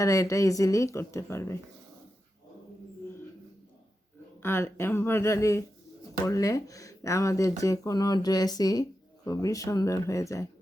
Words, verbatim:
তারা এটা ইজিলি করতে পারবে। আর এমব্রয়ডারি করলে আমাদের যে কোনো ড্রেসই খুবই সুন্দর হয়ে যায়।